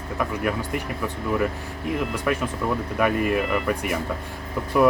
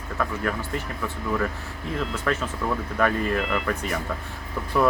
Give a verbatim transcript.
також діагностичні процедури і безпечно супроводити далі пацієнта. Тобто